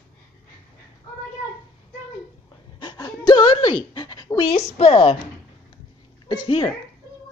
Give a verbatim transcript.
Oh my God, Dudley! Dudley! Whisper! It's here.